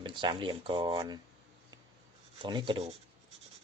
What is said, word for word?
เป็นสามเหลี่ยมก่อนตรงนี้กระดูก